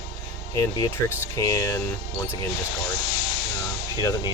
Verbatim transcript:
And Beatrix can, once again, just guard. Uh, she doesn't need